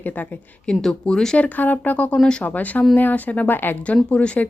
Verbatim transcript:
থাকে, কিন্তু পুরুষের খারাপটা কখনো সবার সামনে আসে না বা একজন পুরুষের